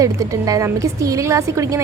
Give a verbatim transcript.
എടുത്തിട്ടുണ്ടായിരുന്നു. നമുക്ക് സ്റ്റീൽ ഗ്ലാസ്സിൽ കുടിക്കുന്ന